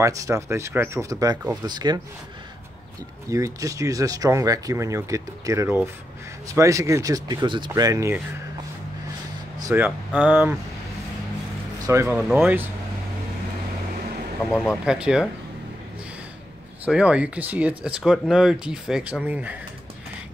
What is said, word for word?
white stuff, they scratch off the back of the skin. You just use a strong vacuum and you'll get get it off. It's basically just because it's brand new. So yeah, um, sorry for the noise. I'm on my patio. So yeah, you can see it, it's got no defects. I mean,